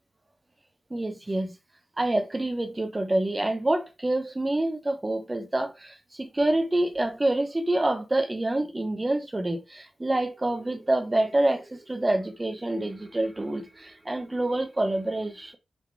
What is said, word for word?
Yes, yes, I agree with you totally. And what gives me the hope is the security, uh, curiosity of the young Indians today. Like uh, with the better access to the education, digital tools, and global collaboration.